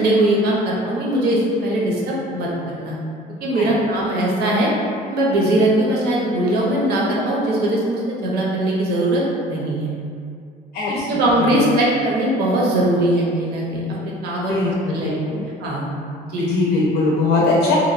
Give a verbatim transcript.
देखो ये मैं कर पाऊँगी, मुझे इससे पहले डिस्टर्ब मत करना, क्योंकि मेरा काम ऐसा है कि मैं बिज़ी रहती हूँ, मैं शायद भूल जाऊँ, मैं ना कर पाऊँ, जिस वज़ह से मुझसे झगड़ा करने की ज़रूरत नहीं है। इसमें बाउंड्रीज़ एब्सोल्युटली। सेट करनी बहुत ज़रूरी है कहीं न कहीं अपने काम और पर्सनल लाइफ़ बिल्कुल। में। हाँ, जी। जी, बिल्कुल, बहुत अच्छा।